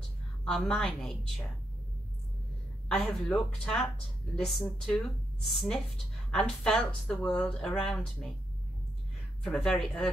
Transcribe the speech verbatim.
are my nature. I have looked at, listened to, sniffed and felt the world around me. From a very early